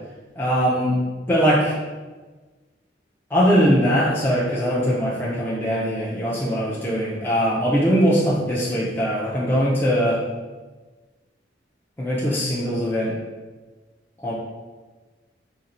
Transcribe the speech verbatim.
Um, but like, other than that, so because I'm talking to my friend coming down here, you asked me what I was doing. Um, I'll be doing more stuff this week though. Like I'm going to, I'm going to a singles event on